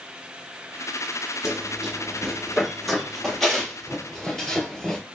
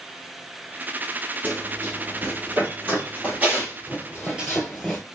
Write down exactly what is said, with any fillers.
(no speech)